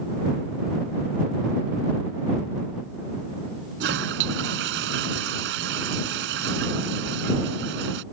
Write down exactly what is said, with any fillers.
(no speech)